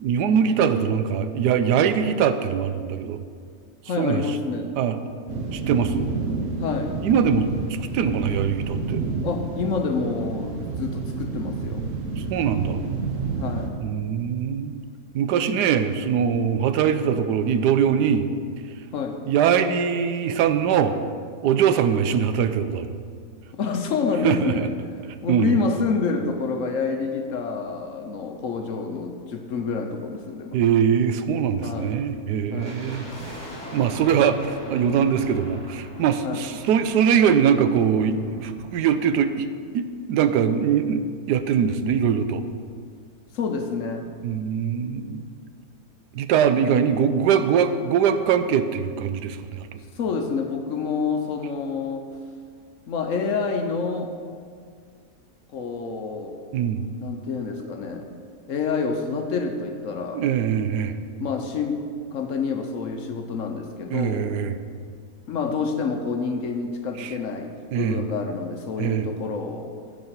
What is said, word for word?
日本のギターだとなんかやヤイリギターっていうのがあるんだけど、そういうの、はい、ありますね。あ、知ってます？はい。今でも作ってんのかな、ヤイリギターって。あ、今でもずっと作ってますよ。そうなんだ。はい。うん、昔ね、その働いてたところに同僚に、はい、ヤイリさんのお嬢さんが一緒に働いてたことある。あ、そうなんですね。僕今住んでるところがヤイリギターの工場のじゅっぷんぐらいのところに住んでます。ええー、そうなんですね。はい、えー、まあそれは余談ですけども、まあ、はい、そ, それ以外になんかこう副業っていうといなんかやってるんですね、いろいろと。そうですね。うん、ギター以外に語学、語学、語学関係っていう感じですかね。そうですね。僕もそのまあ エーアイ のこう、うん、なんていうんですかね、エーアイ を育てるといったら、えー、まあし簡単に言えばそういう仕事なんですけど、えー、まあどうしてもこう人間に近づけない部分があるので、えー、そういうところを